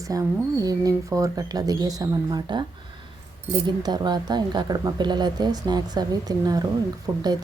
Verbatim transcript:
దిగేసాము. Evening ఫోర్కి అట్లా దిగేసామన్నమాట. దిగిన తర్వాత ఇంకా అక్కడ మా పిల్లలు అయితే స్నాక్స్ అవి తిన్నారు. ఇంకా ఫుడ్ అయితే